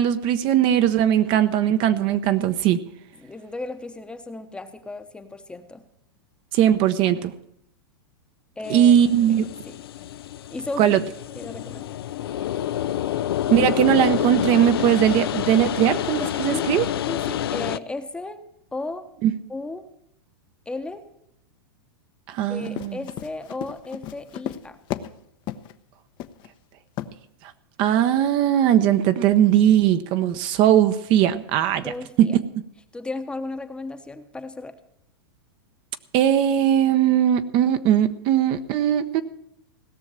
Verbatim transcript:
Los prisioneros, o sea, me encantan, me encantan, me encantan, sí, Yo siento que Los Prisioneros son un clásico cien por ciento. cien por ciento. Eh, ¿Y sí. Y cuál Sophie, otro? quiero recomendar. Mira que no la encontré, ¿me puedes dele- deletrear? ¿Cómo es que se escribe? Eh, S O U L Ah, eh, S O F I A. ah, ya te entendí, como Sofía. Ah, ya. Sofía. ¿Tú tienes como alguna recomendación para cerrar? Em, mm, mm, mm, mm, mm.